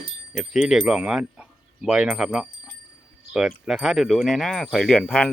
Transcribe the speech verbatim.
เอฟซีเรียกร้องมาบ่อยนะครับเนาะเปิดราคาดุๆในหน้าข่อยเลื่อนผ่าน